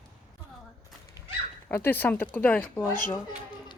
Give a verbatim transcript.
А ти сам-то куди їх положив?